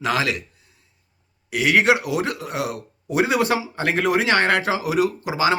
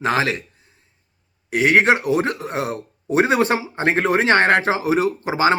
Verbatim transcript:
നാല്, ഏക ഒരു ഒരു ദിവസം അല്ലെങ്കിൽ ഒരു ഞായറാഴ്ച ഒരു കുർബാന